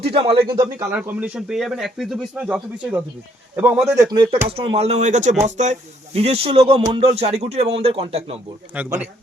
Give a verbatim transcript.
প্রতিটা মালে কিন্তু আপনি কালার কম্বিনেশন পেয়ে যাবেন, এক পিস দু পিস নয়, যত পিস তত পিস। এবং আমাদের দেখুন একটা কাস্টমার মাল নেওয়া হয়ে গেছে বস্তায়, নিজস্ব লোগো মন্ডল চারিকুটি এবং আমাদের কন্ট্যাক্ট নম্বর, মানে